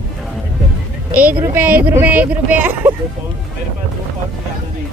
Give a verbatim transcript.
एक रुपया एक रुपया एक रुपया